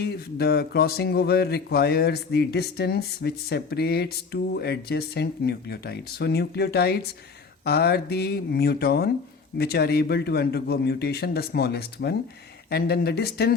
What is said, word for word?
The crossing over requires the distance which separates two adjacent nucleotides. So nucleotides are the muton which are able to undergo mutation, the smallest one, and then the distance